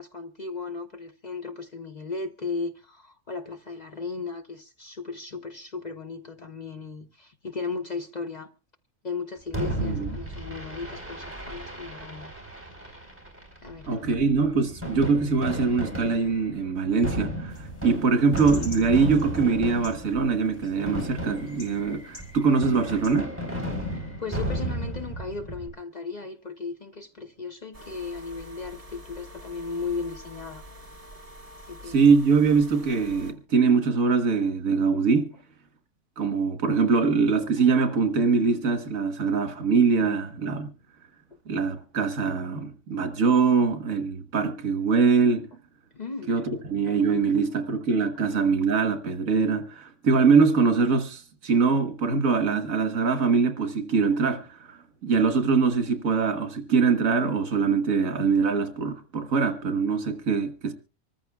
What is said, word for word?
casco antiguo, ¿no? Por el centro, pues el Miguelete o la Plaza de la Reina, que es súper, súper, súper bonito también y, y tiene mucha historia. Y hay muchas iglesias que también son muy bonitas, pero son zonas muy grandes. Ok, no, pues yo creo que sí voy a hacer una escala ahí en, en Valencia. Y por ejemplo, de ahí yo creo que me iría a Barcelona, ya me quedaría más cerca. ¿Tú conoces Barcelona? Pues yo personalmente nunca he ido, pero me encantaría ir porque dicen que es precioso y que a nivel de arquitectura está también muy bien diseñada. Que... Sí, yo había visto que tiene muchas obras de, de Gaudí, como por ejemplo las que sí ya me apunté en mis listas, la Sagrada Familia, la, la Casa Batlló, el Parque Güell. ¿Qué otro tenía yo en mi lista? Creo que la Casa Milá, la Pedrera. Digo, al menos conocerlos, si no, por ejemplo, a la, a la Sagrada Familia, pues sí quiero entrar. Y a los otros no sé si pueda, o si quiera entrar, o solamente admirarlas por, por fuera, pero no sé qué, qué